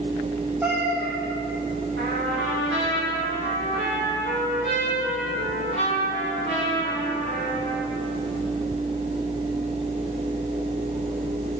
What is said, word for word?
(no speech)